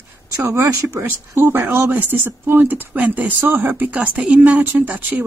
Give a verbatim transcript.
Jo worshippers, who were always disappointed when they saw her because they imagined that she